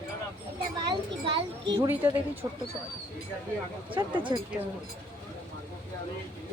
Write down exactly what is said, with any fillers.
ঝুড়িটা দেখি ছোট্ট ছোট্ট ছোট্ট ছোট্ট